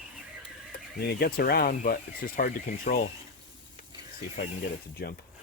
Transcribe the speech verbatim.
I mean, it gets around, but it's just hard to control. Let's see if I can get it to jump.